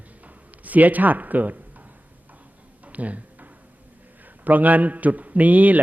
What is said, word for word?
เสียชาติเกิดเพราะงั้นจุดนี้แหละ